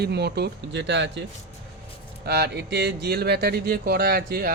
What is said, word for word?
Motor যেটা আছে, আর এতে জেল ব্যাটারি দিয়ে করা আছে।